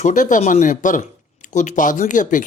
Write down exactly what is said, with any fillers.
छोटे पैमाने पर उत्पादन की अपेक्षा